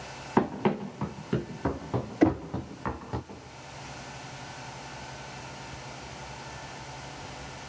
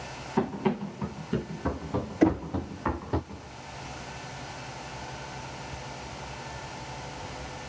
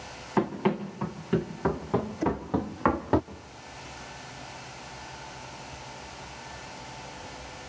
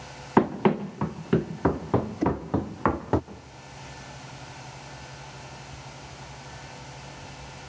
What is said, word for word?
(no speech)